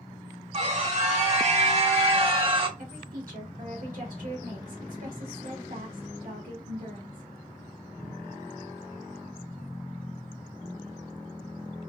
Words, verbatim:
Every feature or every gesture it makes expresses steadfast, dogged endurance.